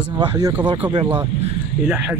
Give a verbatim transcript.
لازم واحد يركض ركض يلا يلحق